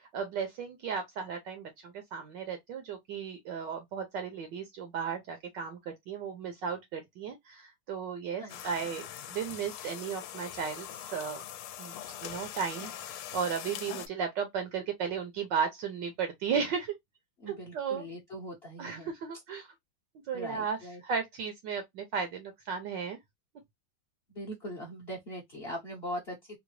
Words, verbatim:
Blessing कि आप सारा टाइम बच्चों के सामने रहते हो, जो कि अ, बहुत सारी लेडीज जो बाहर जाके काम करती हैं वो मिस आउट करती हैं। तो yes, right. I didn't miss any of my child's you know time. और अभी भी मुझे लैपटॉप बंद करके पहले उनकी बात सुननी पड़ती है। बिल्कुल, तो ये तो होता ही है। तो राइट, यार, राइट। हर चीज में अपने फायदे नुकसान हैं। बिल्कुल, हम डेफ़िनेटली आपने बहुत अच्छी